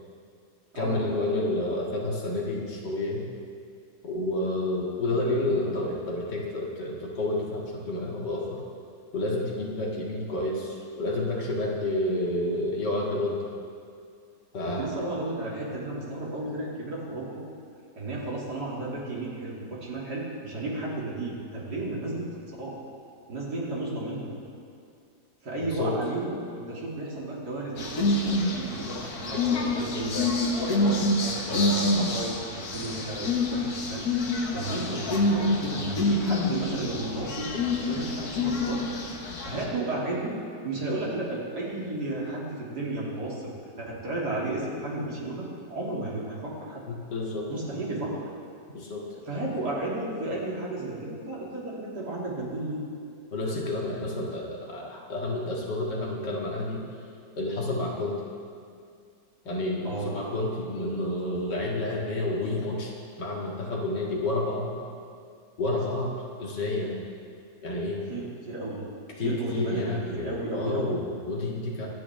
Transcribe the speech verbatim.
كمل الواجب اللي أخدها السنة دي مش طبيعي. و... وده دليل إن أنت أنت محتاج ت- ت- تقوي الدفاع بشكل ما أو بآخر. ولازم تجيب باك يمين كويس، ولازم باك شمال ي- يقعد يودي. ف لسه بقى هقول لك على الحته دي، انا مستغرب قوي الفرق الكبيره في اوروبا ان هي خلاص طالما عندها باك يمين حلو وباك شمال حلو مش هنجيب حد بديل. طب ليه؟ ما الناس دي بتتصاب، الناس دي انت مش ضامنهم، في اي وقعه بالظبط. ليهم انت شوف بيحصل بقى الكوارث دي. بصراحه بصراحه ال- ارسنال ارسنال صعبان، آه، الفرق الاسباني الانتر صعبان. هتجيب حد مثلا متوسط مستواه يفتح سكواد خارق؟ هاتوا قعدوا، مش هيقول لك لا. اي حد في الدنيا متوسط هتتعرض عليه اسم في حجم برشلونه عمره ما هي- ما هيفكر حتى، بالظبط. مستحيل يفكر. بالظبط. فهاتوا قعدوا في اي حاجه زي كده ت- تقدر ان انت يبقى عندك بديل ليه. ونفس الكلام يعني مثلا آه، أهم الأسباب اللي إحنا بنتكلم عنها دي اللي حصل مع كونتي. يعني اللي حصل اه مع كونتي من لعيب لعب مية و ماتش مع المنتخب والنادي ورا بعض. ورا بعض ازاي يعني؟ يعني ايه؟ كتير كتير قوي، كتير كتير كتير وخد بالك يعني. كتير قوي قوي اه قوي. و- ودي دي كارثه.